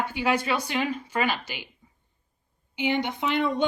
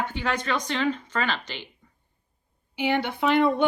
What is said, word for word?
with you guys real soon for an update. And a final look